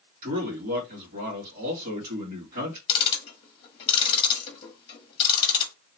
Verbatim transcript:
Surely luck has brought us also to a new country.